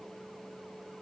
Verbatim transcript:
(no speech)